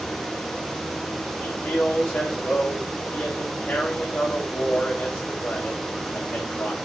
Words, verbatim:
He feels as though he has been carrying on a war against the planet and been caught.